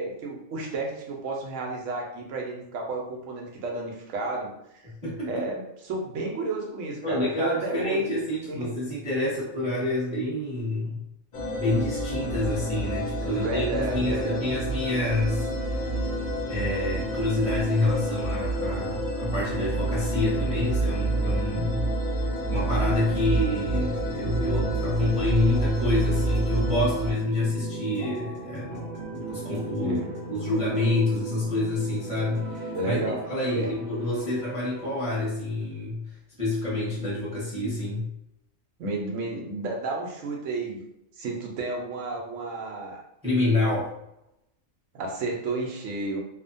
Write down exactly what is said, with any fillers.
que os testes que eu posso realizar aqui para identificar qual é o componente que está danificado. É, sou bem curioso com isso. É legal, diferente, assim, tipo, você se interessa por áreas bem, bem distintas, assim, né? Tipo, eu tenho as minhas, eu tenho as minhas é, curiosidades em relação à, à, à parte da advocacia também. Isso é, um, é um, uma parada que eu, eu acompanho muita coisa, assim, que eu gosto mesmo de assistir. É, os, os julgamentos, essas coisas assim, sabe? Aí, fala aí, você trabalha em qual área, assim, especificamente da advocacia, assim? Me, me dá, dá um chute aí, se tu tem alguma, alguma... Criminal. Acertou em cheio.